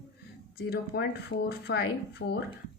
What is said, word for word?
zero point four five four